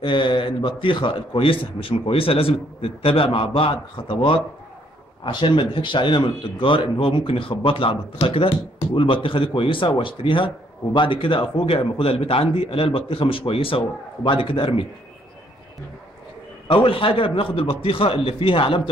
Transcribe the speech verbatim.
آه البطيخه الكويسه مش من كويسه لازم نتبع مع بعض خطوات عشان ما يضحكش علينا من التجار ان هو ممكن يخبط لي على البطيخه كده ويقول البطيخه دي كويسه واشتريها وبعد كده افوجئ لما اخدها البيت عندي الاقي البطيخه مش كويسه وبعد كده ارميها. اول حاجه بناخد البطيخه اللي فيها علامه